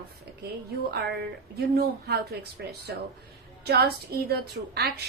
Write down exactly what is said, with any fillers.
Okay, you are you know how to express. So just either through action